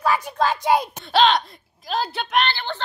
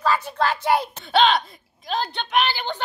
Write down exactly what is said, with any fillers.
Quachi, quachi! Uh, uh, Japan, it was